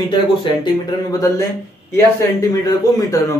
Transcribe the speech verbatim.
metre को centimetre में बदल दें या सेंटीमीटर को मीटर में